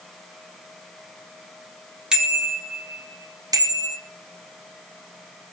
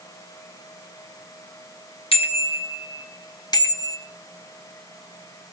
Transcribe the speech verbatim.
(no speech)